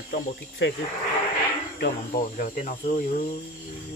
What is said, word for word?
trong bộ kích phê chứ cho mắm bò giờ tên nó số